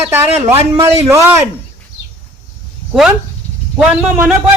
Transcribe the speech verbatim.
તારે લોન મળી લોન કોણ કોણ માં મને કોઈ